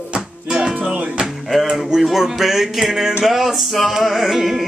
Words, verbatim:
Yeah, totally. And we were baking in the sun.